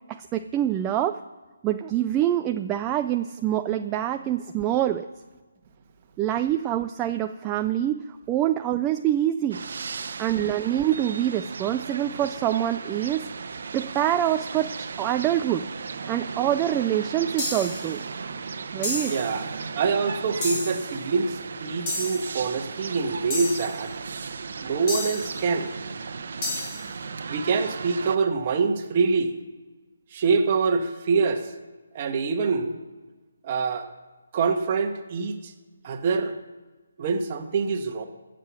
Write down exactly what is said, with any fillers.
expecting love but giving it back in small, like back in small ways. Life outside of family won't always be easy, and learning to be responsible for someone else prepare us for ch- adulthood and other relationships also, right? Yeah, I also feel that siblings teach you honesty in ways that no one else can. We can speak our minds freely, shape our fears, and even uh, confront each other when something is wrong.